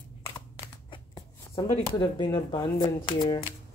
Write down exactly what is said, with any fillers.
Somebody could have been abandoned here.